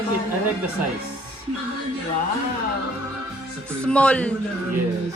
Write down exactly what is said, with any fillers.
I like the size. Wow. Small. Yes.